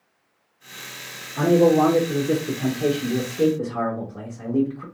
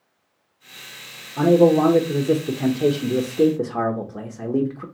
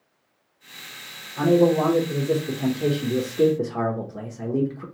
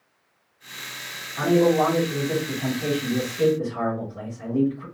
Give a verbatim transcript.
Unable longer to resist the temptation to escape this horrible place, I leaped quickly